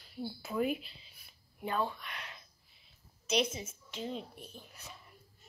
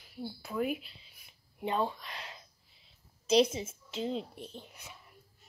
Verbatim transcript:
Boy, no, this is doing things.